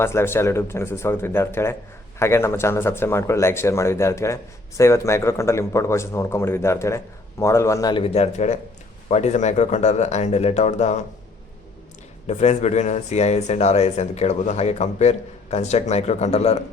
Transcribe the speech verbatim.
Mass life style YouTube ಚಾನಲ್ಗೆ ಸ್ವಾಗತ ವಿದ್ಯಾರ್ಥಿಗಳೇ. ಹಾಗೆ ನಮ್ಮ ಚಾನಲ್ ಸಬ್ಸ್ಕ್ರೈಬ್ ಮಾಡ್ಕೊಳ್ಳಿ, ಲೈಕ್ ಶೇರ್ ಮಾಡಿ ವಿದ್ಯಾರ್ಥಿಗಳೇ. ಸೊ ಇವತ್ತು ಮೈಕ್ರೋ ಕಂಟ್ರೋಲ್ ಇಂಪಾರ್ಟ್ ಕ್ವಶನ್ಸ್ ನೋಡ್ಕೊಂಬಿಡಿ ವಿದ್ಯಾರ್ಥಿಗಳೇ. ಮಾಡಲ್ ಒನ್ ಅಲ್ಲಿ ವಿದ್ಯಾರ್ಥಿಗಳೇ, what is a micro controller and let out the difference between C I S and R I S ಅಂತ ಕೇಳ್ಬೋದು. ಹಾಗೆ ಕಂಪೇರ್ ಕನ್ಸ್ಟ್ರಕ್ಟ್ ಮೈಕ್ರೋ ಕಂಟ್ರೋಲರ್